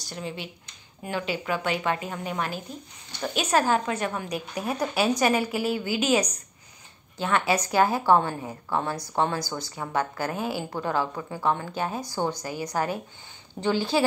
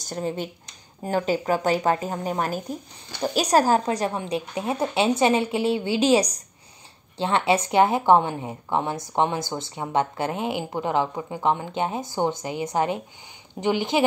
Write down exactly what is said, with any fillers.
में भी नोटेट परिपाटी हमने मानी थी। तो इस आधार पर जब हम देखते हैं तो एन चैनल के लिए वी डी एस, यहाँ एस क्या है, कॉमन है, कॉमन कॉमन सोर्स की हम बात कर रहे हैं। इनपुट और आउटपुट में कॉमन क्या है, सोर्स है। ये सारे जो लिखे